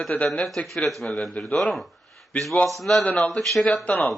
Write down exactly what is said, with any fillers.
edenleri tekfir etmeleridir. Doğru mu? Biz bu aslı nereden aldık? Şeriattan aldık.